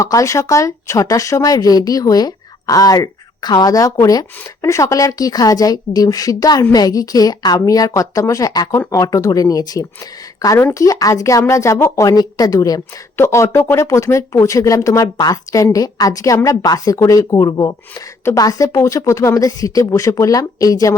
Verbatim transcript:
সকাল সকাল ছটার সময় রেডি হয়ে আর খাওয়া দাওয়া করে, মানে সকালে আর কি খাওয়া যায়, ডিম সিদ্ধ আর ম্যাগি খেয়ে আমি আর কর্তামশাই এখন অটো ধরে নিয়েছি। কারণ কি আজকে আমরা যাব অনেকটা দূরে, তো অটো করে প্রথমে পৌঁছে গেলাম তোমার বাস স্ট্যান্ডে। আজকে আমরা বাসে করে ঘুরবো। তো বাসে পৌঁছে প্রথমে আমাদের সিটে বসে পড়লাম। এই যে